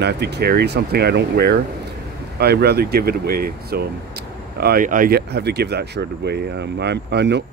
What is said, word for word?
I have to carry something I don't wear, I'd rather give it away. So I, I have to give that shirt away. Um, I'm, I know